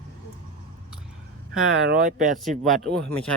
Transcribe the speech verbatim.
ห้าร้อยแปดสิบวัตต์โอ้ไม่ใช่